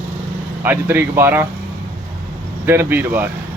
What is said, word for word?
ਅੱਜ ਤਰੀਕ ਬਾਰਾਂ ਦਿਨ ਵੀਰਵਾਰ।